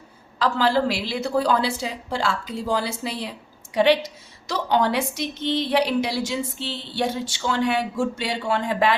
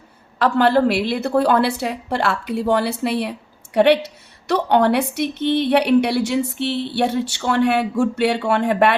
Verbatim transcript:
अब मान लो मेरे लिए तो कोई ऑनेस्ट है पर आपके लिए वो ऑनेस्ट नहीं है, करेक्ट। तो ऑनेस्टी की या इंटेलिजेंस की या रिच कौन है, गुड प्लेयर कौन है, बैड